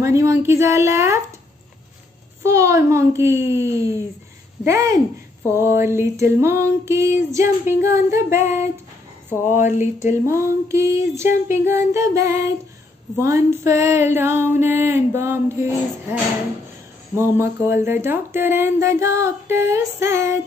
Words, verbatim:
How many monkeys are left? Four monkeys. Then four little monkeys jumping on the bed. Four little monkeys jumping on the bed. One fell down and bumped his head. Mama called the doctor and the doctor said,